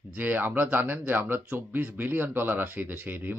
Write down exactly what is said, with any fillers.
যে আমরা জানেন যে আমরা চব্বিশ বিলিয়ন ডলার আসে এই দেশে